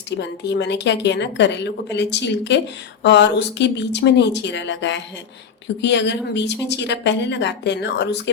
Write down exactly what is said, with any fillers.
Tasty बनती है। मैंने क्या किया ना, करेले को पहले छील के और उसके बीच में नहीं चीरा लगाया है, क्योंकि अगर हम बीच में चीरा पहले लगाते हैं ना और उसके